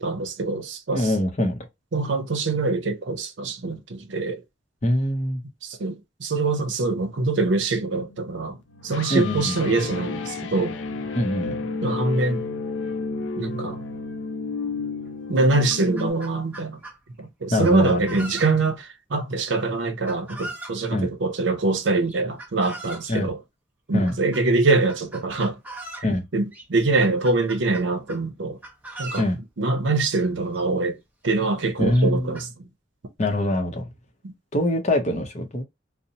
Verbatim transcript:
たんですけど、スパうん、スそうなんだ。の半年ぐらいで結構忙しくなってきて、うーん。そそれはさすごい僕にとって嬉しいことだったから、忙しいことしたらうん、嫌じゃないんですけど、うん、うん、反面、なんか、な、何してるんだろうな、みたいな。それなるほど、なるほど。までは逆に時間があって仕方がないから、なんかどちらかというと、うん、こう、じゃあ旅行したりみたいなのがあったんですうん、けど、うん、うん、それ結局できなくなっちゃったから、うん、で、できないのが当面できないなって思うと、なんか、うん、な、何してるんだろうな、俺っていうのは結う構思ったんでん。すね。なるほど、なるほど。どういうタイプの仕事？